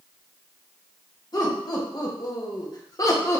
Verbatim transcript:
(no speech)